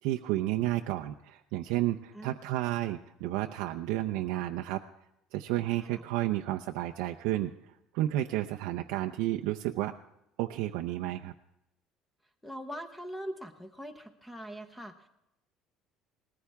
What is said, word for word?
ที่คุยง่ายๆก่อนอย่างเช่นทักทาอืมยหรือว่าถามเรื่องในงานนะครับจะช่วยให้ค่อยๆมีความสบายใจขึ้นคุณเคยเจอสถานการณ์ที่รู้สึกว่าโอเคกว่านี้ไหมครับ เราว่าถ้าเริ่มจากค่อยๆทักทายอะค่ะ